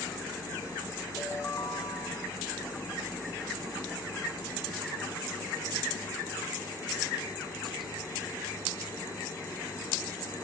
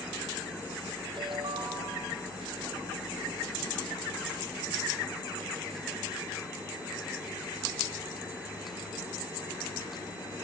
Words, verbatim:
(no speech)